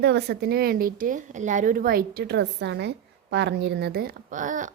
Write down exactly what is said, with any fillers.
ദിവസത്തിന് വേണ്ടിയിട്ട് എല്ലാവരും ഒരു വൈറ്റ് ഡ്രസ്സാണ് പറഞ്ഞിരുന്നത്. അപ്പോൾ